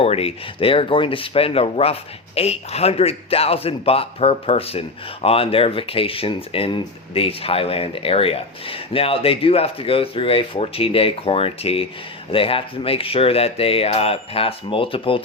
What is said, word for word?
They are going to spend a rough eight hundred thousand baht per person on their vacations in the Thailand area. Now, they do have to go through a fourteen day quarantine. They have to make sure that they uh, pass multiple